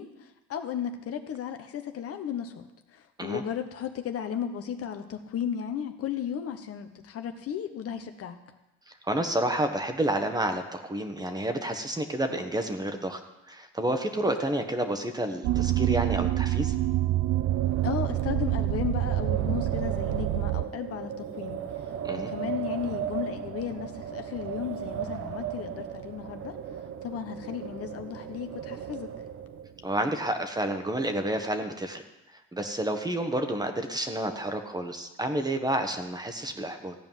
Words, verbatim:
أو إنك تركز على إحساسك العام بالنشاط، اهم. وجرب تحط كده علامة بسيطة على التقويم يعني كل يوم عشان تتحرك فيه وده هيشجعك. هو أنا الصراحة باحب العلامة على التقويم، يعني هي بتحسسني كده بإنجاز من غير ضغط. طب هو في طرق تانية كده بسيطة للتذكير يعني أو التحفيز؟ اه استخدم ألوان بقى أو رموز كده زي نجمة أو قلب على التقويم، اهم. وكمان يعني جملة إيجابية لنفسك في آخر اليوم زي مثلا عملت اللي قدرت عليه النهاردة، طبعا هتخلي الإنجاز أوضح ليك وتحفزك. هو عندِك حق فعلًا، الجمل الإيجابية فعلًا بتفرق. بس لو في يوم برضه ما قدرتش إن أنا أتحرك خالص، أعمل إيه بقى عشان ما أحسش بالإحباط؟